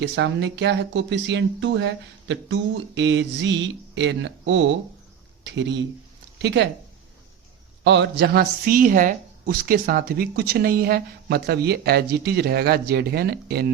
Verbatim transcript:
के सामने क्या है, कोफिशिएंट टू है, तो to A G N O three, ठीक है। और जहां सी है उसके साथ भी कुछ नहीं है, मतलब ये एज इट इज रहेगा जेड एन एन